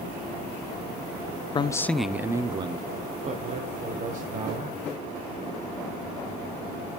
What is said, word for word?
From singing in England.